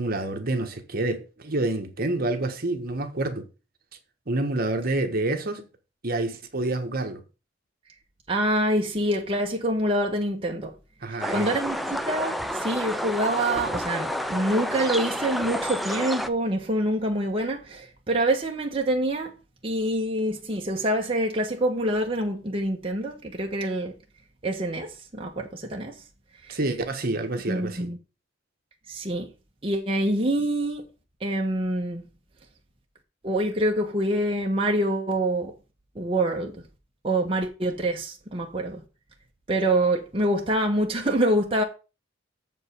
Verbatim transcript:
emulador de no sé qué, de, de Nintendo, algo así, no me acuerdo. Un emulador de, de esos y ahí sí podía jugarlo. Ay, sí, el clásico emulador de Nintendo. Ajá, Cuando era ese. chica, sí, yo jugaba, o sea, nunca lo hice mucho tiempo, ni fue nunca muy buena, pero a veces me entretenía y sí, se usaba ese clásico emulador de, Nu- de Nintendo, que creo que era el S N E S, no me acuerdo, Z N E S. Sí, algo así, algo así, algo así. Ujú. Sí, y allí, em, oh, yo creo que jugué Mario World o Mario tres, no me acuerdo. Pero me gustaba mucho, me gustaba